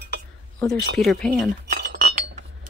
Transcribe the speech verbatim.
Oh, there's Peter Pan.